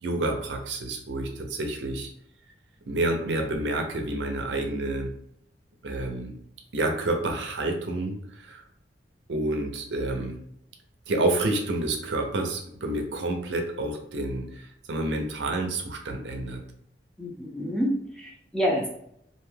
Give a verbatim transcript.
Yogapraxis, wo ich tatsächlich mehr und mehr bemerke, wie meine eigene, ähm, ja, Körperhaltung und, ähm, die Aufrichtung des Körpers bei mir komplett auch den, sagen wir, mentalen Zustand ändert. Mhm. Ja, das